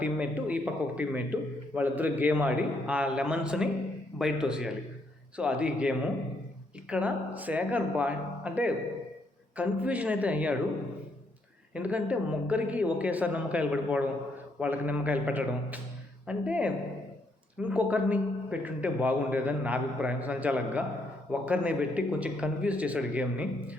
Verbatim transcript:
Teammate ఈ పక్క ఒక టీమ్మేట్ వాళ్ళిద్దరూ గేమ్ ఆడి ఆ లెమన్స్ని బయట తోసేయాలి. సో అది గేము. ఇక్కడ శేఖర్ బా అంటే కన్ఫ్యూజన్ అయితే అయ్యాడు, ఎందుకంటే ముగ్గురికి ఒకేసారి నిమ్మకాయలు పడిపోవడం, వాళ్ళకి నిమ్మకాయలు పెట్టడం అంటే ఇంకొకరిని పెట్టుంటే బాగుండేదని నా అభిప్రాయం. సంచాలకుగా ఒక్కరిని పెట్టి కొంచెం కన్ఫ్యూజ్ చేశాడు గేమ్ని.